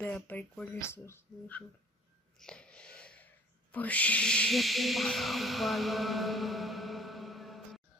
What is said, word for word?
бля, прикольно слышу. Вообще похвально.